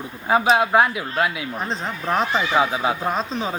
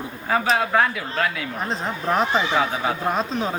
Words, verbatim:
ബ്രാൻഡേ ഉള്ളൂ, brand name അല്ല sir. ബ്രാത്ത് ആയിട്ട് ബ്രാത്ത് എന്ന് പറഞ്ഞാൽ